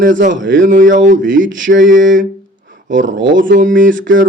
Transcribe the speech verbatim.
не загину я у відчаї, розум мій скеруй.